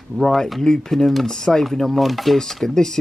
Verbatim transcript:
right, looping them and saving them on disc. And this